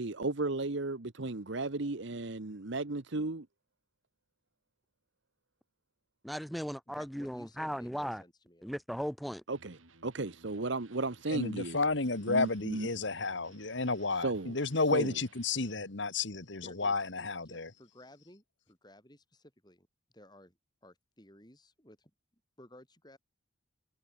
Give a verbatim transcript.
the overlayer between gravity and magnitude. Now this man want to argue on how and why. He missed the whole point. Okay, okay. So what I'm what I'm saying and the is defining of gravity is a how and a why. So, there's no so, way that you can see that and not see that there's a why and a how there. For gravity, for gravity specifically, there are are theories with regards to gravity.